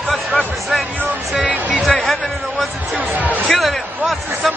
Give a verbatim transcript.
Us representing, you know what I'm saying? D J Heaven and the ones and twos, killing it. Boston, some